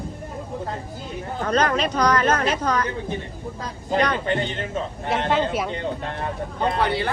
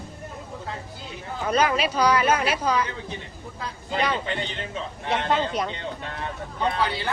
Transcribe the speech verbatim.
เอาล่องได้พอล่องได้พอล่องอยากฟังเสียง